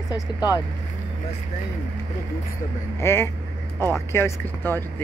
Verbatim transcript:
Seu escritório? Mas tem produtos também. É? Ó, aqui é o escritório dele.